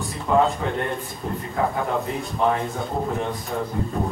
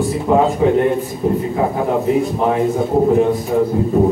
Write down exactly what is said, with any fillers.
simpático a ideia de simplificar cada vez mais a cobrança do imposto.